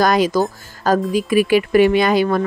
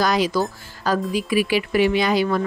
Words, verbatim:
आहे तो अगदी क्रिकेट प्रेमी आहे म्हणून